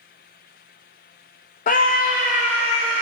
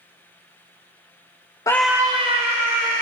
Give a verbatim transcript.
(no speech)